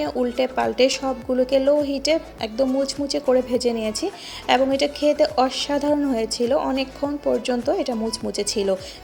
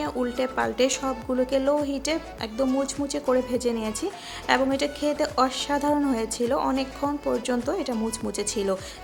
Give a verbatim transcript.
উল্টে পাল্টে সবগুলোকে লো হিটে একদম মুচমুচে করে ভেজে নিয়েছি এবং এটা খেতে অসাধারণ হয়েছিল। অনেকক্ষণ পর্যন্ত এটা মুচমুচে ছিল।